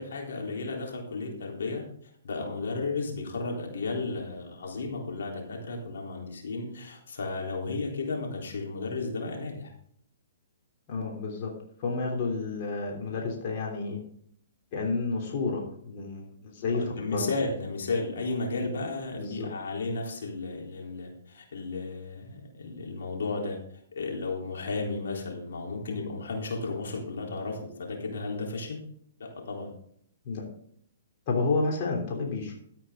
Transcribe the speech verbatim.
حاجة قليلة دخل كلية تربية بقى مدرس بيخرّج أجيال عظيمة كلّها دكاترة، كلّها مهندسين، فلو هي كده ما كانش المدرس ده بقى ناجح. آه بالضبط، فهُم ياخدوا ال المدرس ده يعني كإنه صورة إمم، إزاي آه، ده يفكّروا. مثال، ده مثال، أي مجال بقى بالضبط. بيبقى عليه نفس ال ال ال ال ال الموضوع ده، آآ لو محامي مثلًا، ما هو ممكن يبقى محامي شاطر ومصر كلّها تعرفه، فده كده هل ده فاشل؟ لأ طبعًا. لأ. طب هو مثلًا الطالب يشوف